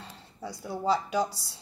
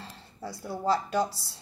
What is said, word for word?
those little white dots